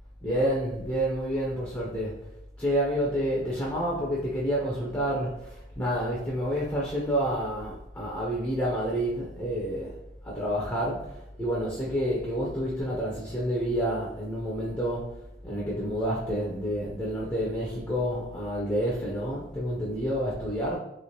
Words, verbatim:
Bien, bien, muy bien, por suerte. Che, amigo, te, te llamaba porque te quería consultar. Nada, viste, me voy a estar yendo a, a, a vivir a Madrid, eh, a trabajar. Y bueno, sé que, que vos tuviste una transición de vida en un momento en el que te mudaste de, del norte de México al D F, ¿no? Tengo entendido, a estudiar.